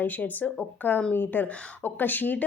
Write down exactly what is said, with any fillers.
shades ఒక్క metre ఒక్క sheet